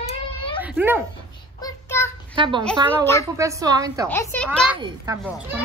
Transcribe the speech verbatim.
Não. Tá bom, fala oi pro pessoal então. Esse Ai, tá bom.